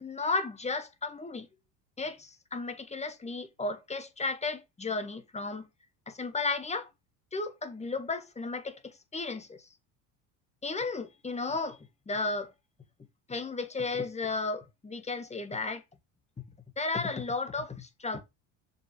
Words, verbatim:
not just a movie. It's a meticulously orchestrated journey from a simple idea to a global cinematic experiences. Even, you know, the thing which is, uh, we can say that there are a lot of struggles